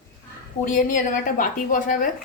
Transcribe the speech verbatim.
কুড়িয়ে নিয়ে এরকম একটা বাটি বসাবে।